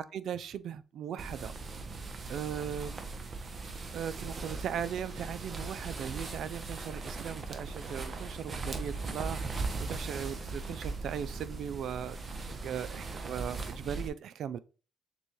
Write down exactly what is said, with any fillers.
عقيدة شبه موحدة. آآ آآ كما نقولوا تعاليم تعاليم موحدة، هي تعاليم تنشر الإسلام وتعش وتنشر وحدانية الله، وتنشر وتنشر التعايش السلمي و ك وإجبارية إحكام